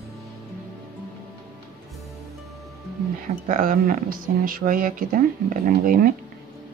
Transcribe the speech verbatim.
حابة اغمق بس هنا شوية كده بقلم غامق.